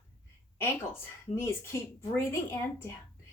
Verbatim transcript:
Ankles, knees, keep breathing in, down.